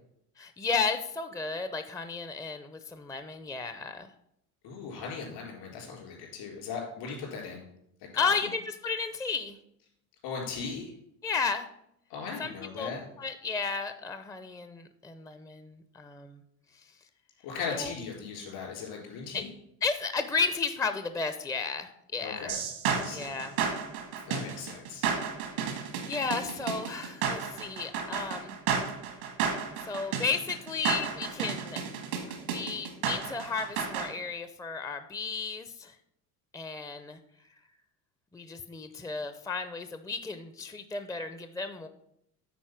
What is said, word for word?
Yeah, it's so good, like honey and and with some lemon, yeah. Ooh, honey and lemon. Wait, that sounds really good too. Is that what do you put that in? Like, Oh, you um can just put it in tea. Oh, and tea? Yeah. Oh, I Some didn't know people that. put yeah, uh, honey and and lemon, um What kinda tea do you have to use for that? Is it, like, green I tea? it's a green tea is probably the best, yeah, yeah, Okay. yeah. That makes sense. Yeah, so let's see, um so basically, we can we need to harvest more area for our bees, and we just need to find ways that we can treat them better and give them mo